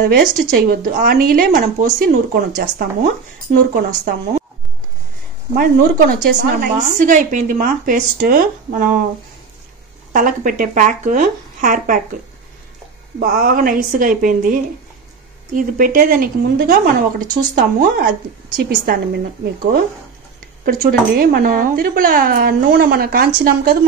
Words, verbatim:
Waste చేయవద్దు. ఆ నీళ్ళే మనం పోసి నూరుకొని వచ్చేస్తాము నూరుకొని వస్తాము మరి నూరుకొని వచ్చేసిన నైస్గా అయిపోయింది మా పేస్ట్. మనం తలకు పెట్టే ప్యాక్, హెయిర్ ప్యాక్ బాగా నైస్గా అయిపోయింది. ఇది పెట్టేదానికి ముందుగా మనం ఒకటి చూస్తాము, అది చూపిస్తాను మీకు. ఇక్కడ చూడండి, మనం తిరుపల నూనె మనం కాంచినాం కదా,